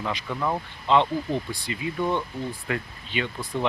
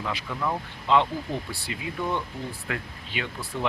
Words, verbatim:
наш канал, а у описі відео є посилання